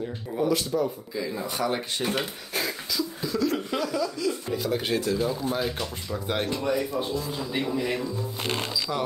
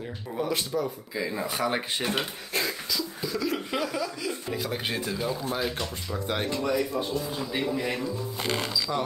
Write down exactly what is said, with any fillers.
Ondersteboven. Oké, okay, nou ga lekker zitten. Ik ga lekker zitten. Welkom bij Kapperspraktijk. Doe maar even alsof we zo'n ding om je heen doen. Oh.